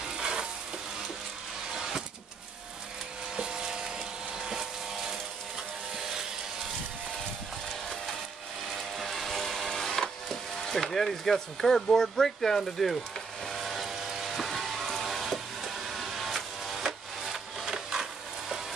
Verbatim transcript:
Big Daddy's got some cardboard breakdown to do.